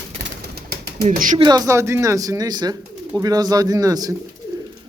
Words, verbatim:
Neydi? Şu biraz daha dinlensin neyse. O biraz daha dinlensin.